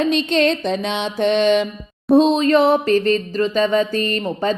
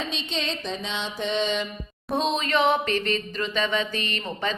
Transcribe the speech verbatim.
निकेतनाथ भूयोऽपि विद्रुतवतीमुप